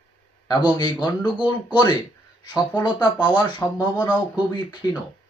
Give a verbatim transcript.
এবং এই গন্ডগোল করে সফলতা পাওয়ার সম্ভাবনাও খুবই ক্ষীণ।